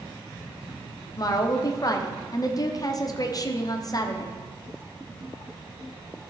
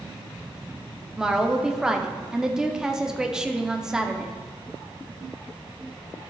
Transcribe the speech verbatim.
Tomorrow will be Friday, and the Duke has his great shooting on Saturday.